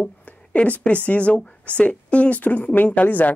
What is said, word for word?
eles precisam se instrumentalizar.